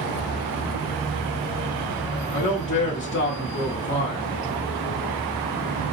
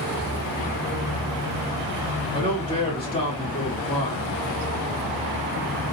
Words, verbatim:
I don't dare to stop and build a fire.